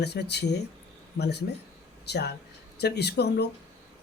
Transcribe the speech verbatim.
Minus में छः minus में चार। जब इसको हम लोग